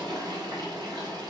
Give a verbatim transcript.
(no speech)